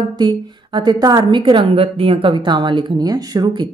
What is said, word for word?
ਭਗਤੀ ਅਤੇ ਧਾਰਮਿਕ ਰੰਗਤ ਦੀਆਂ ਕਵਿਤਾਵਾਂ ਲਿਖਣੀਆਂ ਸ਼ੁਰੂ ਕੀਤੀਆਂ।